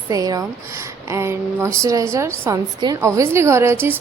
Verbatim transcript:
serum and moisturiser sunscreen obviously घरे अच्छी